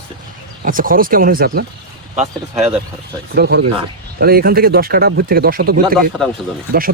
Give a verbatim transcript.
আচ্ছা, খরচ কেমন হয়েছে আপনার? পাঁচ থেকে ছয় হাজার খরচ হয়েছে। খরচ হয়েছে তাহলে এখান থেকে দশ কাঠা ভূত থেকে দশ শতক ভূত থেকে দশ শতাংশ জমি দশ